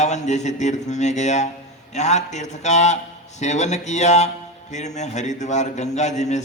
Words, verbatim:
वृंदावन जैसे तीर्थ में गया, यहाँ तीर्थ का सेवन किया, फिर मैं हरिद्वार गंगा जी में